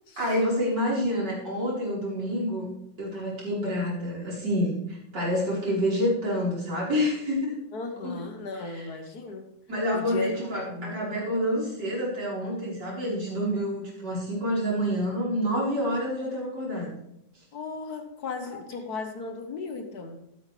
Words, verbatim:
Aí você imagina, né? Ontem, no domingo, eu tava quebrada. Assim, parece que eu fiquei vegetando, sabe? Aham, não, imagino. Mas eu O dia acordei, tipo, a- todo. acabei acordando cedo até ontem, sabe? A gente dormiu, tipo, às cinco horas da manhã, nove horas eu já tava acordada. Porra, quase, tu quase não dormiu, então.